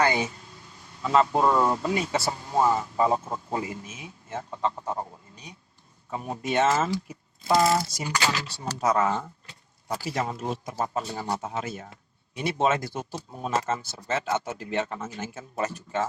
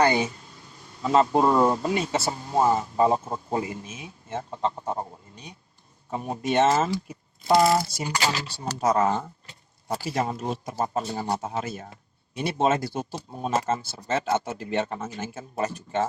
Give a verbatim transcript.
Hai, menabur benih ke semua balok rockwool ini ya, kotak-kotak rockwool ini. Kemudian kita simpan sementara, tapi jangan dulu terpapar dengan matahari ya. Ini boleh ditutup menggunakan serbet atau dibiarkan angin-angin kan boleh juga.